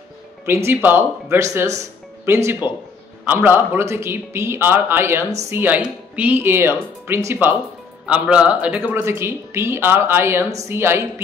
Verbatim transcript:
Principal versus principal. আমরা বলে থাকি P R I N C I P A L principal, আমরা এটাকে বলে থাকি P R I N C I